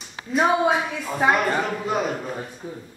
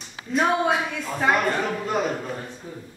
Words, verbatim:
No one is starting. That's good.